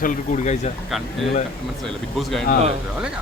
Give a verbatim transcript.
കൂടിക്കാഴ്ച മനസ്സിലായില്ല big boss കഴിഞ്ഞ